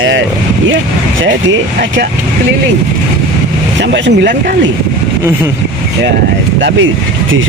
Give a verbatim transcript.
Eh, iya, saya diajak keliling sampai sembilan kali. Ya, tapi di